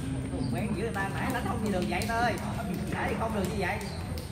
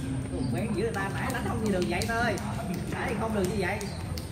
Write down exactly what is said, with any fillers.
Quen với người ta nãy đánh không đi đường vậy thôi. Nãy không đường như vậy.